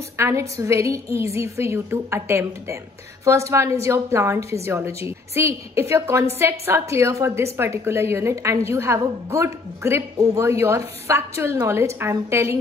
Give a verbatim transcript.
and it's very easy for you to attempt them. First one is your plant physiology. See, if your concepts are clear for this particular unit and you have a good grip over your factual knowledge, I'm telling